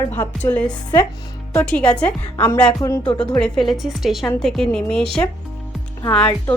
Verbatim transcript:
ভাব চলে এসছে। তো ঠিক আছে, আমরা এখন টোটো ধরে ফেলেছি স্টেশন থেকে নেমে এসে। আর